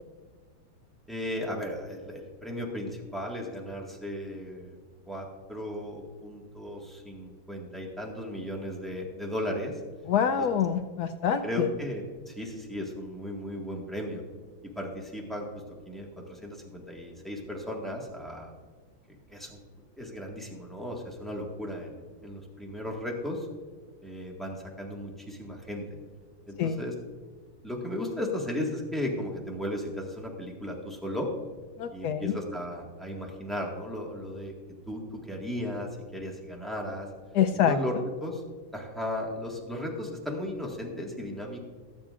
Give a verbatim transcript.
Eh, a ver, el el premio principal es ganarse cuatro punto cincuenta y tantos millones de de dólares. Entonces, Guau, creo bastante. que sí, sí, sí, es un muy, muy buen premio. Y participan justo quinien cuatrocientas cincuenta y seis personas, ah, que que es un es grandísimo, ¿no? O sea, es una locura. En en los primeros retos, eh, van sacando muchísima gente. Sí. Entonces, lo que me gusta de estas series es que como que te envuelves y te haces una película tú solo, y Okey. empiezas a a imaginar, ¿no? Lo lo de que tú tú qué harías, y qué harías si ganaras. Entonces, los Exacto. retos ajá, los los retos están muy inocentes y dinámicos.